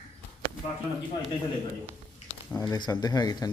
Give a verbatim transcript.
ਬਾਕੀ ਨੱਕੀ ਭਾਈ ਤੇ ਚਲੇ ਗਏ। ਆ ਦੇਖ ਸਕਦੇ ਹੈਗੀ